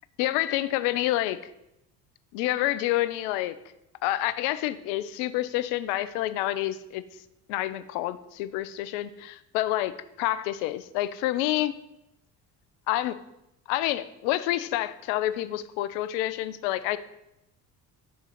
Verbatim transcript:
Do you ever think of any like, do you ever do any like, uh, I guess it is superstition, but I feel like nowadays it's not even called superstition, but like practices. Like for me, I'm, I mean, with respect to other people's cultural traditions, but like I